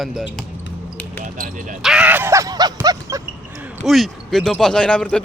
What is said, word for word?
London. Bata nila. Uy! Ganda pa sa number two.